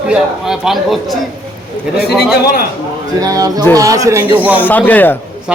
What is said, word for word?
পান করছি এটা সিরিঞ্জে ভরা সিরিঞ্জে ভরা সিরিঞ্জে ভরা